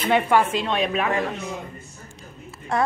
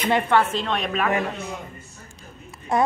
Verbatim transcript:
No es fácil, no es blanco. Bueno.